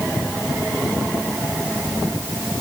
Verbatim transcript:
(no speech)